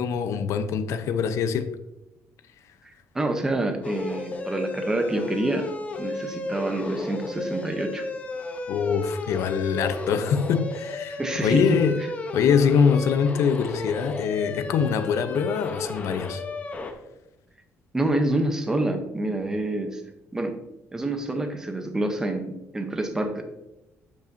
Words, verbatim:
como un buen puntaje, por así decirlo. Ah, o sea, eh, para la carrera que yo quería necesitaba novecientos sesenta y ocho. Uf, igual harto. Sí. Oye, oye, así como solamente de curiosidad, eh, ¿es como una pura prueba o son varias? No, es una sola. Mira, es, bueno, es una sola que se desglosa en, en tres partes.